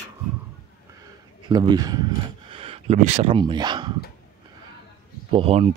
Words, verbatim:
lebih lebih serem ya. Pohon